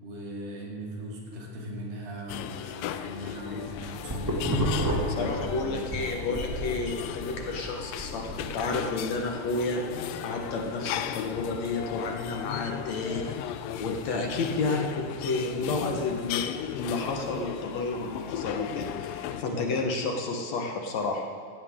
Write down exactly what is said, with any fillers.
وان الفلوس بتختفي منها. صراحه بقول لك ايه بقول لك ايه خليك للشخص الصح. انت عارف ان انا اخويا عدى بنفس التجربه ديت وعانيها معاه قد ايه، وانت اكيد يعني كنت ملاحظ اللي حصل والتغير اللي حصل وكده، فانت جاي للشخص الصح بصراحه.